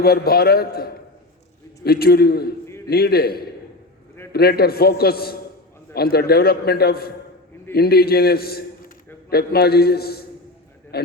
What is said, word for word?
Bharat, which will need a greater focus on the development of indigenous technologies